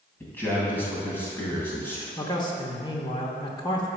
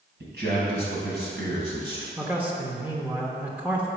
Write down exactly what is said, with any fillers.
He jabbed us with their spears and st Augustine, meanwhile, at Carthage.